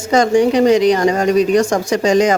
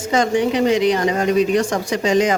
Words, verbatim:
कर दें कि मेरी आने वाली वीडियो सबसे पहले